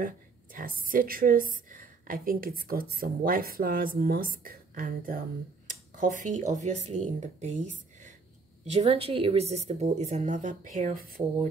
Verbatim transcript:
It has citrus. I think it's got some white flowers, musk, and um, coffee, obviously, in the base. Givenchy Irresistible is another pear forward